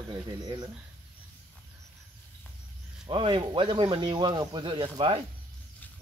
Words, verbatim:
Tengah saya ni lah. Wah, wajah mai meniwang apa tu dia sebai.